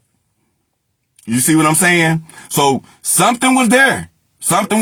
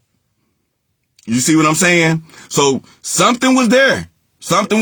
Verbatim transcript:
You see what I'm saying? So something was there. Something